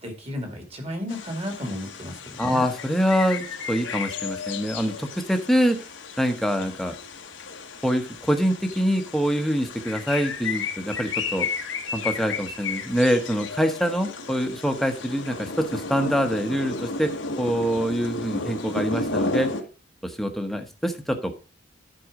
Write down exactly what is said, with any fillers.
できるのが一番いいのかなとも思ってますけどね。ああ、それはちょっといいかもしれませんね。あの、直接何かなんか、こういう個人的にこういう風にしてくださいというと、やっぱりちょっと反発があるかもしれないですね。その会社のこういう紹介するなんか一つのスタンダードやルールとして、こういう風に変更がありましたので、仕事の内容としてちょっと